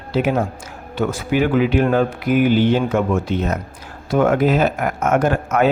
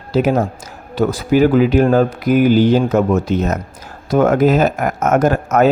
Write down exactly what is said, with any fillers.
ठीक है ना। तो सुपीरियर ग्लूटियल नर्व की लीजन कब होती है, तो आगे है अगर आई